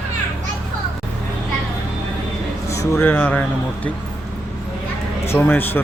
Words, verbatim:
Suryanarayana Murthy, Someshwara